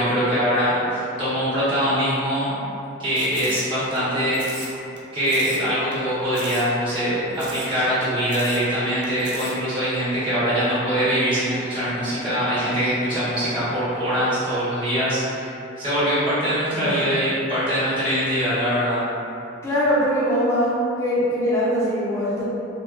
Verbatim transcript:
Creo que ahora toma un protagonismo que es bastante, que algo que vos podrías, no sé, aplicar a tu vida directamente, o incluso hay gente que ahora ya no puede vivir sin escuchar música, hay gente que escucha música por horas todos los días, se volvió parte de nuestra vida y parte de nuestra identidad, la verdad. Claro, porque vos vas, que, querieras decir, vos